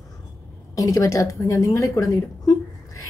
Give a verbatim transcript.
എനിക്ക് പറ്റാത്തത് ഞാൻ നിങ്ങളെ കൂടെ നേടും.